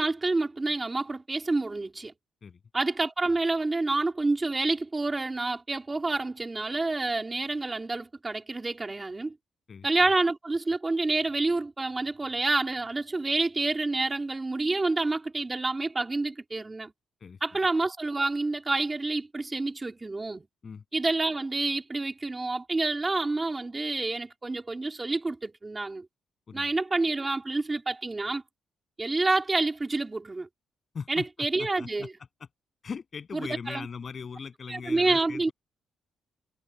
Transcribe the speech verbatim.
நாட்கள் மட்டும் தான் எங்க அம்மா கூட பேச முடிஞ்சுச்சு. சரி. அதுக்கப்புறமேல வந்து நானும் கொஞ்சம் வேலைக்கு போற நான் அப்பயே போக ஆரம்பிச்சதுனால, நேரங்கள் அந்த அளவுக்கு கிடைக்கிறதே கிடையாது. சரி, சரி. கல்யாணம் ஆன புதுசுல கொஞ்சம் நேரம் வெளியூர் ப வந்துருக்கோம் இல்லையா? அது அதாச்சும் வேலை தேடுற நேரங்கள் முடிய வந்து அம்மாகிட்ட இதெல்லாமே பகிர்ந்துக்கிட்டு இருந்தேன். சரி, சரி. அப்பலாம் அம்மா சொல்லுவாங்க, "இந்த காய்கறில இப்படி சேமிச்சு வைக்கணும். ம். இதெல்லாம் வந்து இப்படி வைக்கணும்." அப்படிங்கிறதெல்லாம் அம்மா வந்து எனக்கு கொஞ்சம் கொஞ்சம் சொல்லிக் குடுத்துட்டு இருந்தாங்க. நான் புரியுது. என்ன பண்ணிருவேன் அப்படின்னு சொல்லி பார்த்தீங்கன்னா, எல்லாத்தையும் அள்ளி ஃப்ரிட்ஜ்ல போட்டுருவேன். எனக்கு தெரியாது. கெட்டு போயிருமே! உருளைக்கிழங்கு அந்த மாரி உருளைக்கிழங்கு வேணுமே இதெல்லாம் அப்படி சேர்த்து